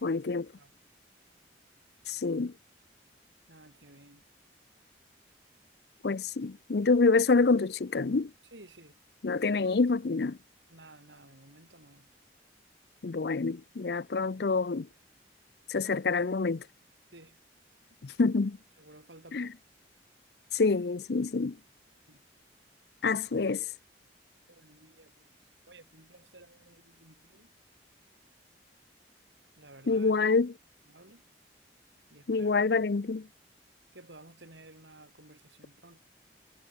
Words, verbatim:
Buen tiempo. Sí, Ah, qué bien. pues sí. Y tú vives solo con tu chica, ¿no? Sí, sí. No tienen hijos ni nada. Nada, nada, de momento no. Bueno, ya pronto se acercará el momento. Sí, seguro falta poco. Sí, sí, sí. Así es. Bueno, Emilia, pues, oye, fue un placer hablar hoy contigo, la verdad, Igual, amable, y espero igual, Valentín. que podamos tener una conversación pronto.